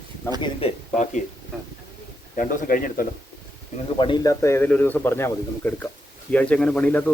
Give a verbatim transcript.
നമുക്ക് ഇതിൻ്റെ ബാക്കി രണ്ടു ദിവസം കഴിഞ്ഞെടുത്തല്ലോ. നിങ്ങൾക്ക് പണിയില്ലാത്ത ഏതെങ്കിലും ഒരു ദിവസം പറഞ്ഞാൽ മതി, നമുക്ക് എടുക്കാം. ഈ ആഴ്ച എങ്ങനെ പണിയില്ലാത്ത